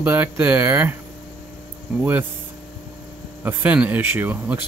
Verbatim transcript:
back there with a fin issue. Looks